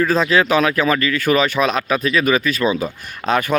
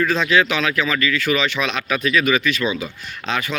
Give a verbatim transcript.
Duty থাকে তখন আর কি আমার ডিউটি শুরু হয় সকাল আটটা থেকে দুটো তিরিশ পর্যন্ত। আর সকাল